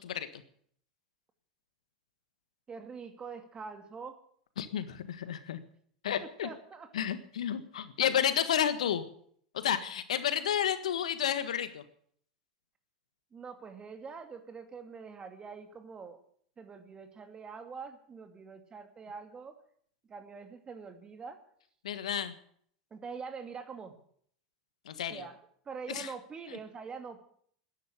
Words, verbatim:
Súper rico. Qué rico descanso. Y el perrito fueras tú. O sea, el perrito eres tú y tú eres el perrito. No, pues ella, yo creo que me dejaría ahí como, se me olvidó echarle agua, se me olvidó echarte algo, que a mí a veces se me olvida. ¿Verdad? Entonces ella me mira como... ¿En serio? O sea, pero ella no pide, o sea, ella no